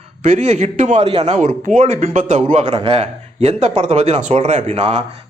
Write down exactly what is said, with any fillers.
பெரிய ஹிட்டு மாதிரியான ஒரு போலி பிம்பத்தை உருவாக்குறாங்க. எந்த படத்தை பற்றி நான் சொல்கிறேன் அப்படின்னா